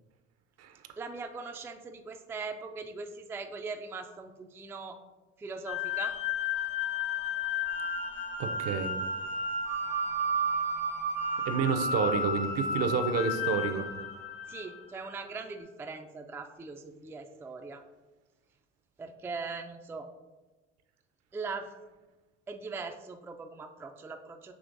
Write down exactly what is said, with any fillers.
La mia conoscenza di queste epoche, di questi secoli è rimasta un pochino filosofica. Ok. È meno storico, quindi più filosofica che storico. Sì, c'è una grande differenza tra filosofia e storia. Perché, non so, la... è diverso proprio come approccio, l'approccio